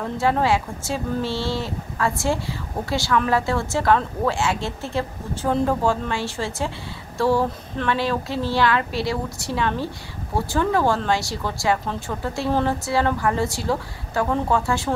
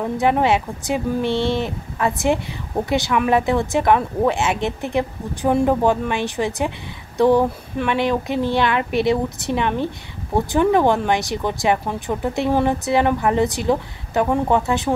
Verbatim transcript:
কারণ জানো এক হচ্ছে মেয়ে আছে, ওকে সামলাতে হচ্ছে, কারণ ও আগের থেকে প্রচণ্ড বদমাইশ হয়েছে। তো মানে ওকে নিয়ে আর পেরে উঠছি না আমি, প্রচণ্ড বদমাইশি করছে এখন। ছোটোতেই মনে হচ্ছে যেন ভালো ছিল, তখন কথা শুন